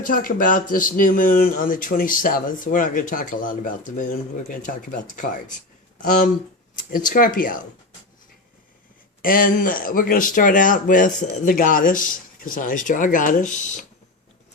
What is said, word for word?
Talk about this new moon on the twenty-seventh. We're not going to talk a lot about the moon. We're going to talk about the cards. Um, in Scorpio. And we're going to start out with the goddess, because I always draw a goddess.